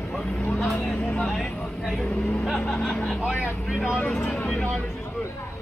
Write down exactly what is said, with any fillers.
Oh yeah, three dollars, three dollars is good.